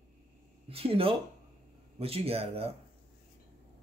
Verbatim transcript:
You know? But you got it out.